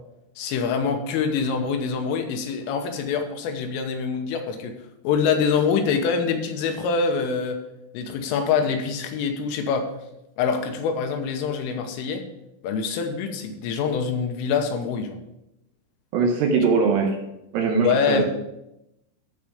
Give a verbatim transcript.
C'est vraiment que des embrouilles, des embrouilles. Et c'est, en fait, c'est d'ailleurs pour ça que j'ai bien aimé Moundir, parce que au-delà des embrouilles, t'avais quand même des petites épreuves, euh, des trucs sympas, de l'épicerie et tout, je sais pas. Alors que tu vois, par exemple, les Anges et les Marseillais, bah, le seul but, c'est que des gens dans une villa s'embrouillent, genre. Ouais, mais c'est ça qui est drôle en vrai. Moi, j'aime, moi, je trouve ça. Ouais,